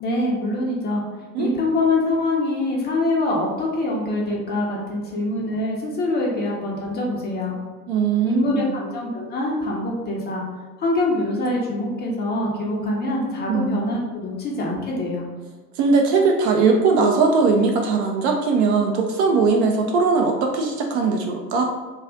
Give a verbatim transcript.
네, 물론이죠. 이 평범한 상황이 사회와 어떻게 연결될까 같은 질문을 스스로에게 한번 던져보세요. 인물의 음. 감정 변화, 반복 대사, 환경 묘사에 주목해서 기록하면 작은 변화도 놓치지 않게 돼요. 근데 책을 다 읽고 나서도 의미가 잘 안 잡히면 독서 모임에서 토론을 어떻게 시작하는 게 좋을까?